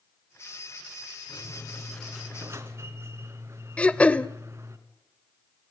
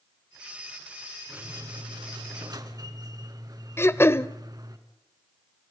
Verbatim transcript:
(no speech)